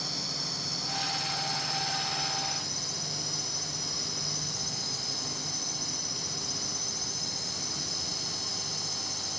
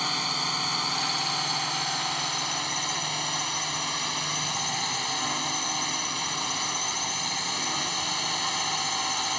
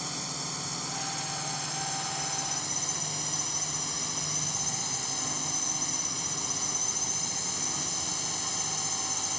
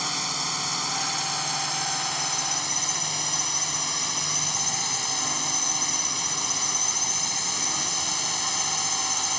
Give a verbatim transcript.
(no speech)